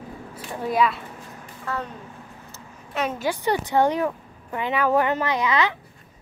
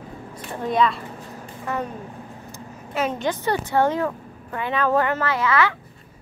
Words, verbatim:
So yeah, um, and just to tell you right now, where am I at?